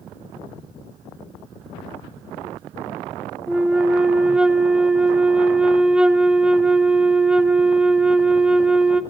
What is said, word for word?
(no speech)